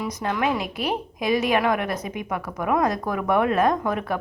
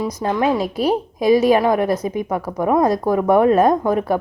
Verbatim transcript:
Friends, நம்ம இன்றைக்கி ஹெல்தியான ஒரு ரெசிபி பார்க்க போகிறோம். அதுக்கு ஒரு பவுலில் ஒரு கப்